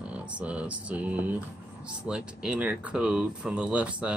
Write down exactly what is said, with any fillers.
Uh, so let's do select enter code from the left side.